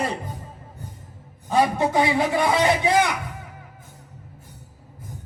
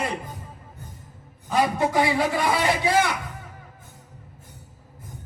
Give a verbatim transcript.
आपको कहीं लग रहा है क्या?